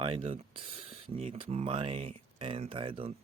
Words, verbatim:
I don't need money and I don't